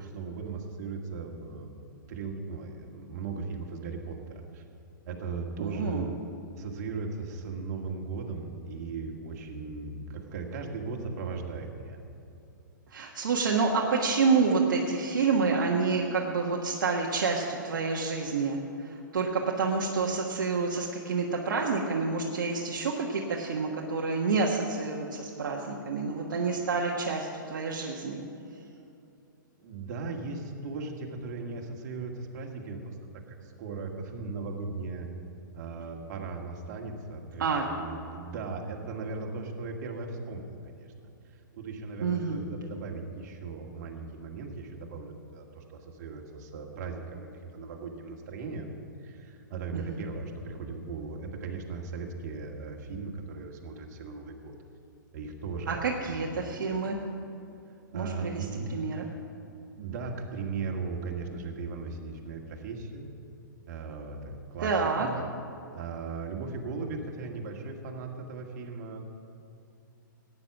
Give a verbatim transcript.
С Новым годом ассоциируется, э, трил ой, много фильмов из Гарри Поттера. Это тоже Мгм. ассоциируется с Новым годом и очень, как сказать, каждый год сопровождает меня. Слушай, ну а почему вот эти фильмы, они как бы вот стали частью твоей жизни? Только потому, что ассоциируются с какими-то праздниками? Может, у тебя есть еще какие-то фильмы, которые не ассоциируются с праздниками, но вот они стали частью твоей жизни? Да, есть тоже те, которые не ассоциируются с праздниками, просто так как скоро новогодняя, а, пора настанется, поэтому А. да, это, наверно, то, что я первое вспомнил, конечно. Тут еще, наверно, стоит Мгм. д добавить еще маленький момент. Я еще добавлю туда то, что ассоциируется с праздником и каким-то новогодним настроением. А так как это Мгм. первое, что приходит в голову, это, конечно, советские, э, фильмы, которые смотрят все на Новый год. Их А тоже какие это фильмы? Можешь привести примеры? Ам, да, к примеру, конечно же, это "Иван Васильевич меняет профессию". Э, это классика. Так. А, "Любовь и голуби", хотя я небольшой фанат этого фильма.